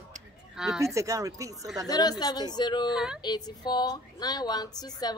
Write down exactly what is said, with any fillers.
Repeat again, repeat so that zero seven zero eighty four nine one two seven.